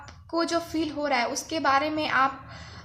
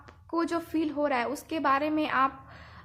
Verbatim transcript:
आपको जो फील हो रहा है उसके बारे में आप